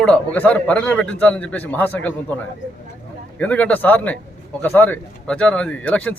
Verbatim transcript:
కూడా ఒకసారి పరిణామం పెట్టించాలని చెప్పేసి మహాసంకల్పంతో ఉన్నాయి. ఎందుకంటే సార్ని ఒకసారి ప్రచారం అది ఎలక్షన్